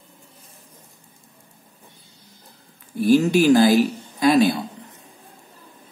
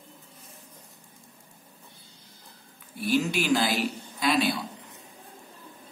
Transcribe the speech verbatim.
Indienyl anion.